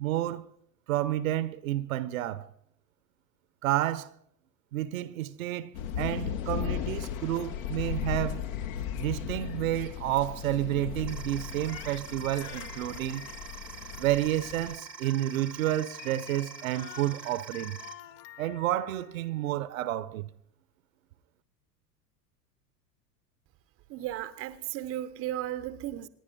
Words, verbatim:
more prominent in Punjab. Caste within state and communities group may have distinct way of celebrating the same festival, including variations in rituals, dresses, and food offering. And what do you think more about it? Yeah, absolutely. All the things